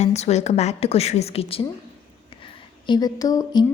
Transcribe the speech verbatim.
Friends, welcome back to ಖುಷ್ವೀಸ್ kitchen. ಇವತ್ತು ಇನ್